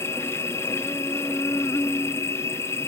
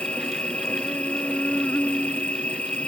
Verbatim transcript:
(no speech)